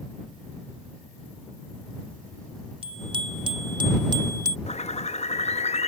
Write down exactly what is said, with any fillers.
(no speech)